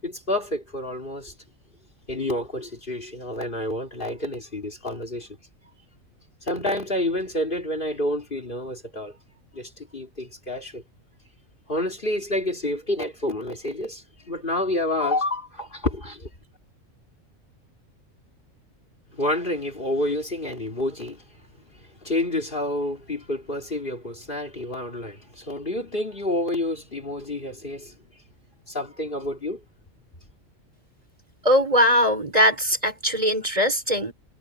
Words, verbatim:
It's perfect for almost any awkward situation or when I want to lighten a serious conversations. Sometimes I even send it when I don't feel nervous at all, just to keep things casual. Honestly, it's like a safety net for my messages. But now we have asked, wondering if overusing an emoji changes how people perceive your personality online. So, do you think you overused emoji here says something about you? Oh wow, that's actually interesting.